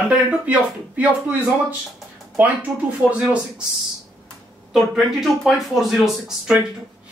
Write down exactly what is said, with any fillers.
one hundred into P of two. P of two is how much? zero point two two four zero six. So twenty-two point four zero six, twenty-two.